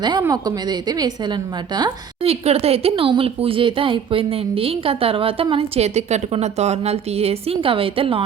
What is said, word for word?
ఆ మొక్క మీద అయితే వేసేయాలన్నమాట. ఇక్కడితో అయితే నోముల పూజ అయితే అయిపోయిందండి. ఇంకా తర్వాత మనం చేతికి కట్టుకున్న తోరణాలు తీసేసి ఇంకా అవైతే